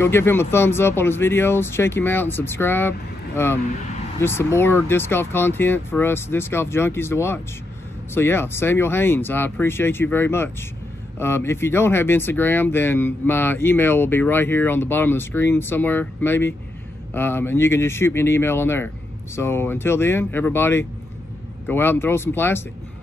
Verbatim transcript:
Go give him a thumbs up on his videos, check him out and subscribe. Um, just some more disc golf content for us disc golf junkies to watch. So yeah, Samuel Haynes, I appreciate you very much. Um, if you don't have Instagram, then my email will be right here on the bottom of the screen somewhere, maybe. Um, and you can just shoot me an email on there. So until then, everybody, go out and throw some plastic.